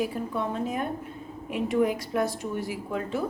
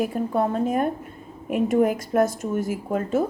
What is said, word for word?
taken common here, into x plus two is equal to